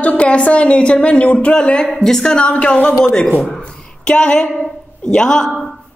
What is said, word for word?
जो कैसा है नेचर में, न्यूट्रल है, जिसका नाम क्या होगा वो देखो क्या है। यहाँ